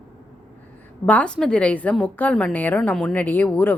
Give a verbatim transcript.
பாஸ்மதி ரைஸை முக்கால் மணி நேரம் நான் முன்னாடியே ஊற